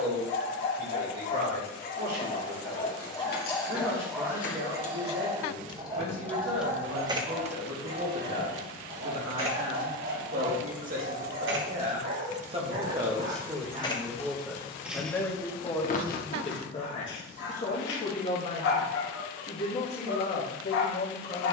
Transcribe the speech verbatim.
Oh, he faintly cried, washing off the pebbles. We rushed frantically out to the engagement, whence he returned a moment later with the water jug, with a high hand, welcoming the sessions of fresh air. Some of the girls still hanging with water, and knowing its poison, kissed her hands. "Sorry for putting on my hat." She did not see Love taking off a crown